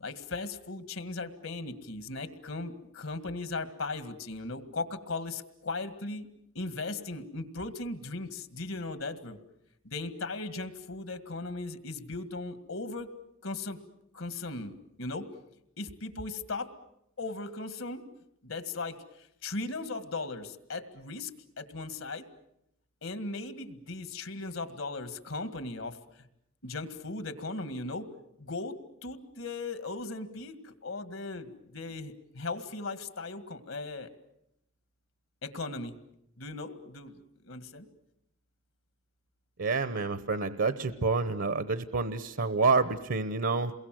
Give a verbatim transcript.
Like fast food chains are panicking, snack com- companies are pivoting. You know, Coca-Cola is quietly investing in protein drinks. Did you know that, bro? The entire junk food economy is, is built on over consum, consum. You know, if people stop over consume, that's like trillions of dollars at risk at one side, and maybe these trillions of dollars company of junk food economy, you know, go to the Ozempic or the the healthy lifestyle com- uh, economy. Do you know? Do you understand? Yeah, man, my friend, I got your point, and I I got your point. This is a war between, you know,